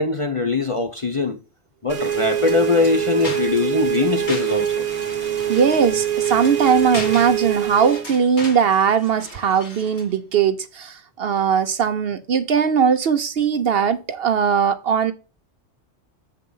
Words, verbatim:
and release oxygen, but rapid urbanization is reducing green spaces also. Yes, sometime I imagine how clean the air must have been decades. Uh, some you can also see that uh, on